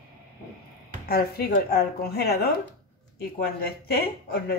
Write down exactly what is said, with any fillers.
al frigo, al congelador, y cuando esté os lo